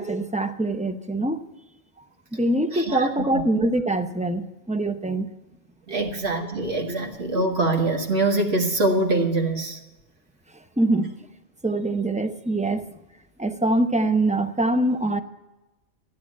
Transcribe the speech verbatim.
exactly it, you know. We need to talk about music as well. What do you think? Exactly, exactly. Oh God, yes. Music is so dangerous. So dangerous, yes. A song can uh, come on